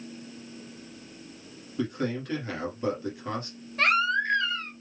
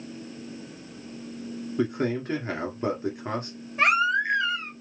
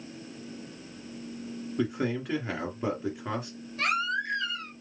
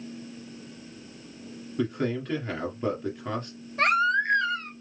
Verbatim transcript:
We claim to have, but the cost